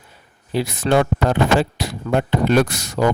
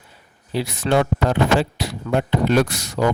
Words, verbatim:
It's not perfect but looks okay.